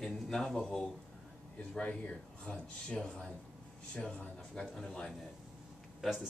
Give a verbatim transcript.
in Navajo is right here. Ran, Sheran, Sheran. I forgot to underline that. That's the